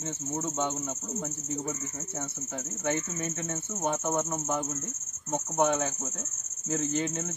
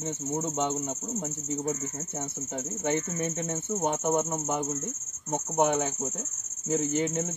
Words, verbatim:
Maintenance మూడు బాగున్నప్పుడు మంచి దిగుబడి తీసుకునే ఛాన్స్ ఉంటుంది. రైతు మెయింటెనెన్స్, వాతావరణం బాగుండి మొక్క బాగలేకపోతే మీరు ఏడు నెలలు